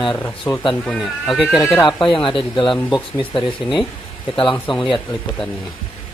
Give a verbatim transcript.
Sultan punya. Oke, kira-kira apa yang ada di dalam box misterius ini? Kita langsung lihat liputannya.